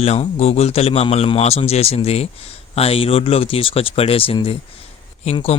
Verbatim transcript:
Google తల్లి మమ్మల్ని మోసం చేసింది, ఈ రోడ్లోకి తీసుకొచ్చి పడేసింది. ఇంకో